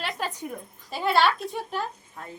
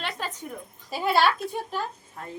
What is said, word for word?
একটা ছিল দেখা যাক কিছু একটা